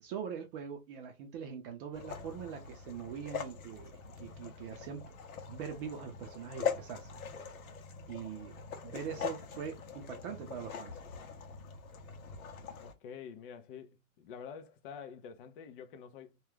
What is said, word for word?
sobre el juego y a la gente les encantó ver la forma en la que se movían y que, y que, que hacían ver vivos a los personajes y expresarse. Y ver eso fue impactante para los fans. Ok, mira, sí, la verdad es que está interesante y yo que no soy